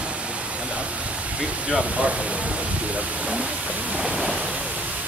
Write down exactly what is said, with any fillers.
Du har